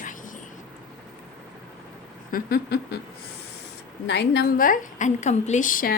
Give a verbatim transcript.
Nine number and completion.